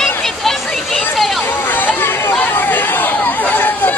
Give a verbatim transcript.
It's every detail.